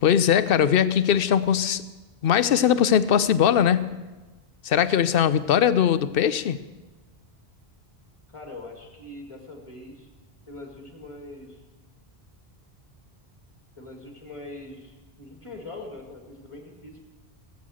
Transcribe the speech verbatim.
Pois é, cara, eu vi aqui que eles estão com s- mais sessenta por cento de posse de bola, né? Será que hoje sai uma vitória do, do Peixe? Cara, eu acho que dessa vez, pelas últimas, pelas últimas, os últimos jogos, né, tá tem sido bem difícil.